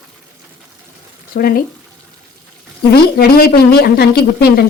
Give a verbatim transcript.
చూడండి, ఇది రెడీ అయిపోయింది అనడానికి గుర్తు ఏంటంటే